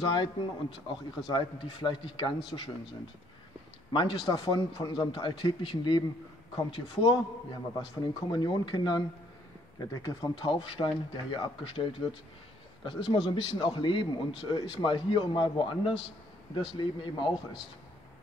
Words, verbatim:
Seiten und auch ihre Seiten, die vielleicht nicht ganz so schön sind. Manches davon von unserem alltäglichen Leben kommt hier vor. Hier haben wir was von den Kommunionkindern, der Deckel vom Taufstein, der hier abgestellt wird. Das ist mal so ein bisschen auch Leben und ist mal hier und mal woanders, wie das Leben eben auch ist.